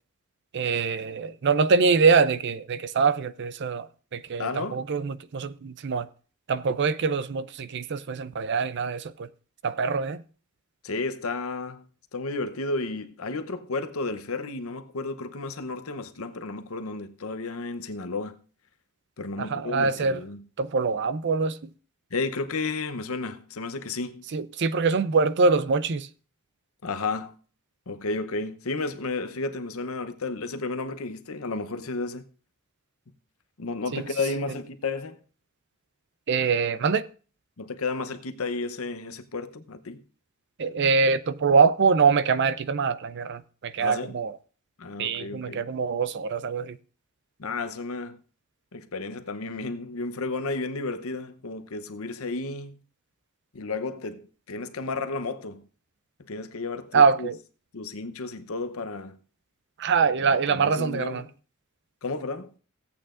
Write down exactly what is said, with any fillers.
Eh, no, no tenía idea de que, de que estaba, fíjate, eso, de que Ah, tampoco ¿no? que los moto- no so- Simón, tampoco de que los motociclistas fuesen para allá ni nada de eso, pues. Está perro, ¿eh? Sí, está, está muy divertido y hay otro puerto del ferry, no me acuerdo, creo que más al norte de Mazatlán, pero no me acuerdo en dónde, todavía en Sinaloa, pero no me Ajá, acuerdo ha de la ciudad. ser Topolobampo o algo así. Eh, creo que me suena, se me hace que sí. Sí, sí, porque es un puerto de los mochis. Ajá, ok, ok. Sí, me, me- fíjate, me suena ahorita el- ese primer nombre que dijiste, a lo mejor sí es ese. ¿No, no te Sí, queda ahí sí, más sí. cerquita ese? Eh, mande. ¿No te queda más cerquita ahí ese, ese puerto a ti? Eh, eh, Topolobampo, no, me queda más cerquita Mazatlán, guerra. Me Ah, queda sí. como, Ah, ok, sí, ok. me queda como dos horas, algo así. Ah, es una experiencia también bien, bien fregona y bien divertida. Como que subirse ahí y luego te tienes que amarrar la moto. Te tienes que llevar tú Ah, ok. tus, tus hinchos y todo para, Ah, y la, y la para que no amarras se donde, desvíe. carnal. ¿Cómo, perdón?